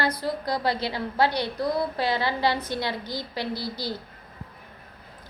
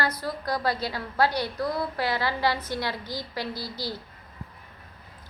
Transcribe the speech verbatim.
Masuk ke bagian empat, yaitu peran dan sinergi pendidik.